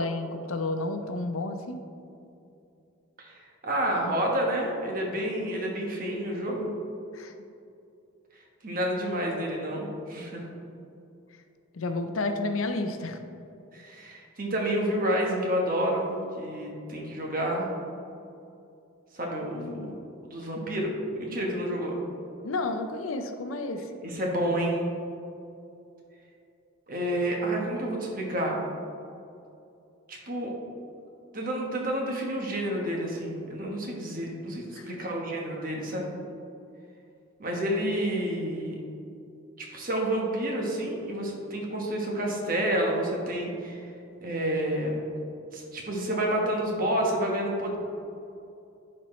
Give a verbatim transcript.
em computador não tão bom assim? Ah, roda, né? Ele é bem, ele é bem feinho o jogo. Tem nada demais nele, não. Já vou botar aqui na minha lista. Tem também o V-Rising que eu adoro, que tem que jogar. Sabe o, o dos vampiros? Mentira que você não jogou. Não, não conheço. Como é esse? Esse é bom, hein? É... Ah, como que eu vou te explicar? Tipo, tentando, tentando definir o gênero dele, assim. Eu não, não sei dizer, não sei explicar o gênero dele, sabe? Mas ele. Tipo, você é um vampiro, assim, e você tem que construir seu castelo, você tem. É... Tipo, você vai matando os boss, você vai ganhando